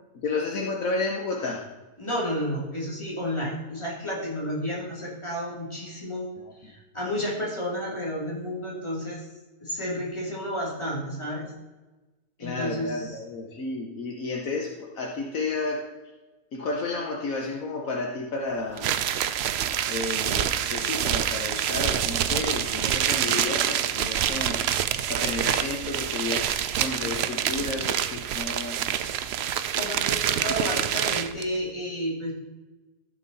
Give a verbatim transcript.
¿De los C se encontraban allá en Bogotá? No, no, no, no, eso sí, online. Tú sabes que la tecnología nos ha acercado muchísimo a muchas personas alrededor del mundo, entonces se enriquece uno bastante, ¿sabes? Claro, claro, Entonces, claro, sí. Y, y entonces, a ti te... ¿Y cuál fue la motivación como para ti para, eh, pues sí, como para estar, como que, como que querías como aprender acento, que querías conocer culturas, sí, como... como te digo, básicamente, eh, pues